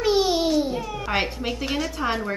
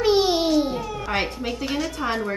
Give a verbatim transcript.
Yummy! Alright, to make the ginaton, we're